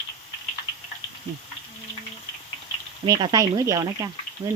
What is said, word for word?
เมย์ก็ใส่มือเดียวนะจ๊ะมือ